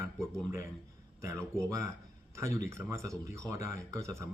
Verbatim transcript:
การปวดบวมแดงแต่เรากลัวว่าถ้ายูริกสามารถสะสมที่ข้อได้ก็จะสามารถ